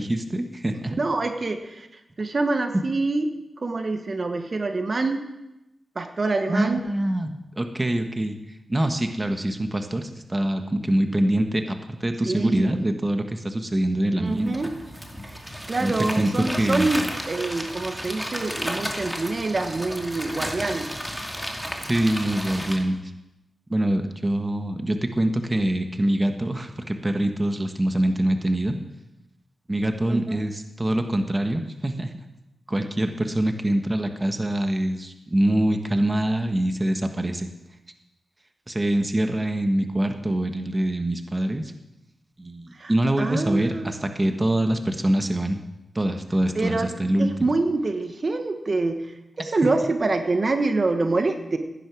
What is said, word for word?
¿Dijiste? No, es que se llaman así, ¿cómo le dicen? Ovejero alemán, pastor alemán. Ah, ok, ok. No, sí, claro, si es un pastor, se está como que muy pendiente, aparte de tu seguridad, Sí, de todo lo que está sucediendo en el ambiente. ujú. Y te Claro, cuento son, son que eh, como se dice, muy centinelas, muy guardianes. sí, muy guardianes. Bueno, yo, yo te cuento que, que mi gato, porque perritos lastimosamente no he tenido, mi gato Ujú. es todo lo contrario. Cualquier persona que entra a la casa es muy calmada y se desaparece. Se encierra en mi cuarto o en el de mis padres y, y no la vuelves a ver Ah, hasta que todas las personas se van. Todas, todas, todas, pero hasta el es último. muy inteligente. Eso lo hace para que nadie lo, lo moleste.